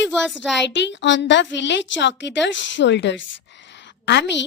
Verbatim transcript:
was riding on the village chowkidar's shoulders. আমি